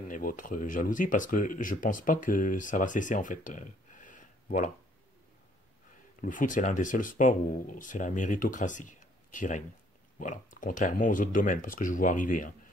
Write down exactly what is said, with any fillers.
et votre jalousie, parce que je pense pas que ça va cesser en fait. Voilà. Le foot, c'est l'un des seuls sports où c'est la méritocratie qui règne. Voilà. Contrairement aux autres domaines, parce que je vois arriver. Hein.